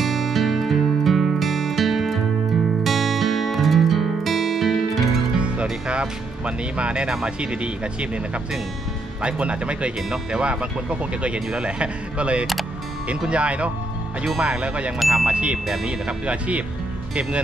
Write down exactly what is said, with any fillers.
สวัสดีครับวันนี้มาแนะนำอาชีพดีๆอีกอาชีพหนึ่งนะครับซึ่งหลายคนอาจจะไม่เคยเห็นเนาะแต่ว่าบางคนก็คงจะเคยเห็นอยู่แล้วแหละก็เลยเห็นคุณยายเนาะอายุมากแล้วก็ยังมาทำอาชีพแบบนี้นะครับคืออาชีพเก็บเงิน